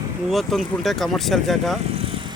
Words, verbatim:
ಮೂವತ್ತೊಂದು ಕುಂಟೆ ಕಮರ್ಷಿಯಲ್ ಜಾಗ.